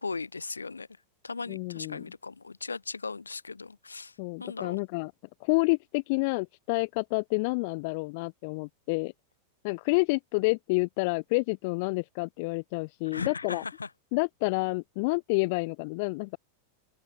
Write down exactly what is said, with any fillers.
ぽいですよね。たまうに確かに見ん。るかも。うちは違うんですけど。そう、だからなんだろなんか、効率的な伝え方って何なんだろうなって思って、なんかクレジットでって言ったら、クレジットの何ですかって言われちゃうし、だったら、だったら、なんて言えばいいのかな。だなんか